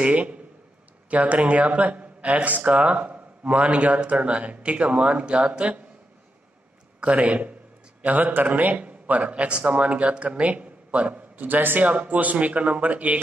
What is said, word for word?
से क्या करेंगे आप, x का मान ज्ञात करना है। ठीक है, मान ज्ञात करें या फिर करने पर, x का मान ज्ञात करने पर। तो जैसे आपको समीकरण नंबर एक